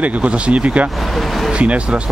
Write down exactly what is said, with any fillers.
Che cosa significa finestra